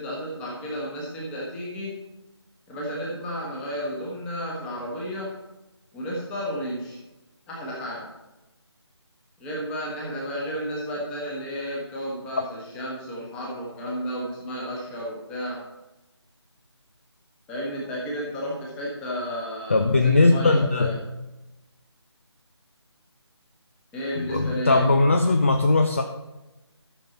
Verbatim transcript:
هتطلع كده والناس تبدأ تيجي، يا باشا نطلع نغير هدومنا في العربية ونفطر ونمشي، أحلى حاجة. غير بقى إن إحنا بقى غير الناس بقى التانية اللي هي بتقعد بقى في الشمس والحر والكلام ده وجسمها يقشر وبتاع، فاهمني؟ أنت أكيد أنت رحت في حتة طب نزلت بالنسبة مية ل... وبتاع. إيه بالنسبة طب لإيه؟ بمناسبة مطروح، صح؟